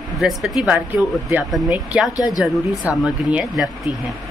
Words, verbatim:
बृहस्पतिवार के उद्यापन में क्या क्या जरूरी सामग्रियां लगती हैं।